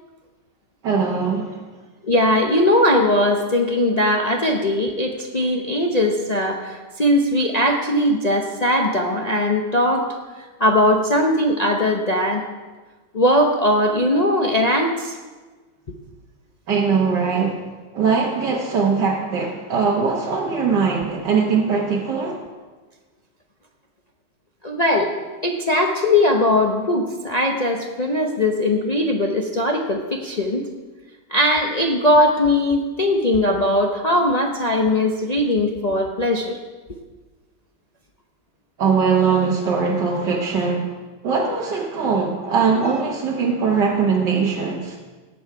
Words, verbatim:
Uh, Yeah, you know, I was thinking the other day, it's been ages uh, since we actually just sat down and talked about something other than work or, you know, errands. I know, right? Life gets so hectic. Uh, what's on your mind? Anything particular? Well, it's actually about books. I just finished this incredible historical fiction and it got me thinking about how much I miss reading for pleasure. Oh, I love historical fiction. What was it called? I'm always looking for recommendations.